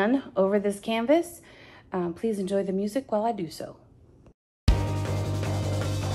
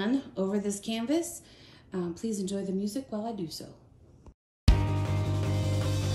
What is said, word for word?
over this canvas. Um, please enjoy the music while I do so.